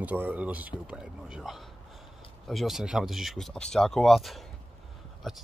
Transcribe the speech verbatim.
To je prostě úplně jedno, že jo. Takže vlastně necháme trošičku absťákovat.